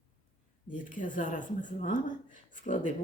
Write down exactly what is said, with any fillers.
Дітки, а зараз ми з вами складемо